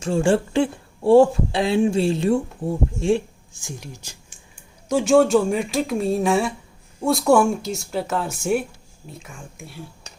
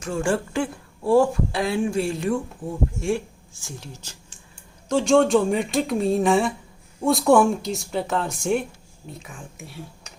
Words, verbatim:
Product of N value of A series. तो जो geometric mean है उसको हम किस प्रकार से निकालते हैं।